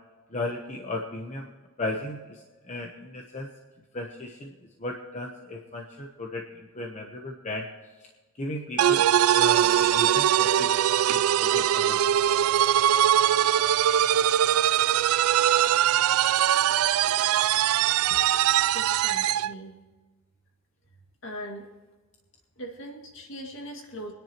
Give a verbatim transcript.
loyalty, or premium pricing. Is, uh, in a sense, differentiation is what turns a functional product into a memorable brand, giving people uh, a reason to pick it over others. Exactly. And differentiation is close.